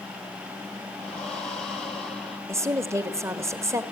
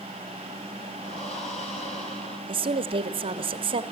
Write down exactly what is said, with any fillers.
As soon as David saw the success